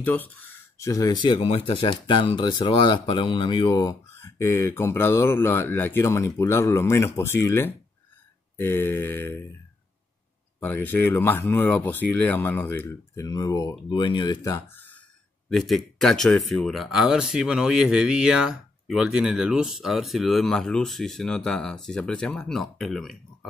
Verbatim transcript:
Yo les decía, como estas ya están reservadas para un amigo eh, comprador, la, la quiero manipular lo menos posible eh, para que llegue lo más nueva posible a manos del, del nuevo dueño de esta de este cacho de figura. A ver si, bueno, hoy es de día, igual tiene la luz, a ver si le doy más luz, si se nota, si se aprecia más. No, es lo mismo.